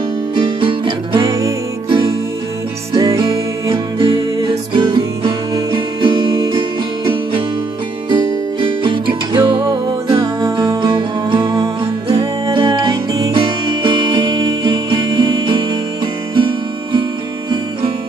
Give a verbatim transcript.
and make me stay in disbelief that you're the one that I need.